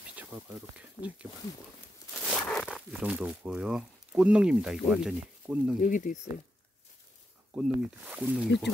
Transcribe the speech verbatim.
비춰봐봐. 이렇게 작게 말고 이 정도고요. 꽃능입니다. 이거 여기, 완전히 꽃능. 여기도 있어요. 꽃능이도 꽃능이고.